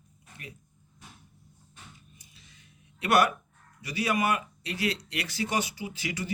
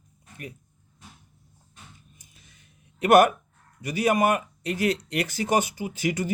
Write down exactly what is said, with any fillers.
এবার যদি আমার এই যে x equals to three to the